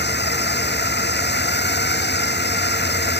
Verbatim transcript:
(no speech)